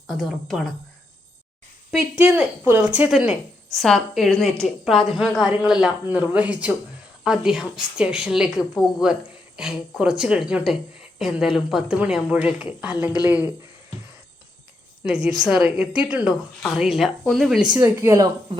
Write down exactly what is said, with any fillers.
അത് ഉറപ്പാണ്. പിറ്റേന്ന് പുലർച്ചെ തന്നെ സാർ എഴുന്നേറ്റ് പ്രാഥമിക കാര്യങ്ങളെല്ലാം നിർവഹിച്ചു. അദ്ദേഹം സ്റ്റേഷനിലേക്ക് പോകുവാൻ കുറച്ച് കഴിഞ്ഞോട്ടെ, എന്തായാലും പത്ത് മണിയാകുമ്പോഴേക്ക്, അല്ലെങ്കിൽ നജീബ് സാറ് എത്തിയിട്ടുണ്ടോ അറിയില്ല, ഒന്ന് വിളിച്ചു നോക്കിയാലോ,